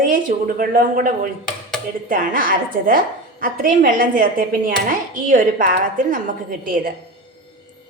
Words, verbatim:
ചെറിയ ചൂടുവെള്ളവും കൂടെ എടുത്താണ് അരച്ചത്. അത്രയും വെള്ളം ചേർത്തേ പിന്നെയാണ് ഈ ഒരു പാകത്തിൽ നമുക്ക് കിട്ടിയത്.